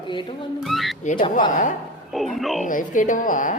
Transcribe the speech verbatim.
ఏటవ్వా వైఫ్కి ఏటవ్వా